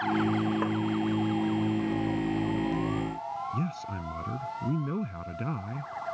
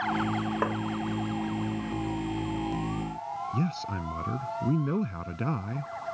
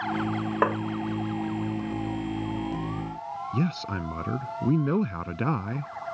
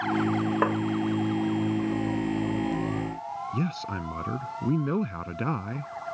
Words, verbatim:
Yes, I muttered, we know how to die.